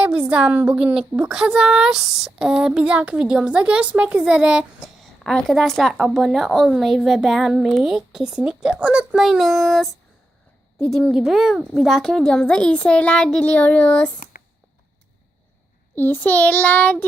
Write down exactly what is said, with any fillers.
Bizden bugünlük bu kadar. Ee, bir dahaki videomuzda görüşmek üzere. Arkadaşlar abone olmayı ve beğenmeyi kesinlikle unutmayınız. Dediğim gibi bir dahaki videomuzda iyi seyirler diliyoruz. İyi seyirler.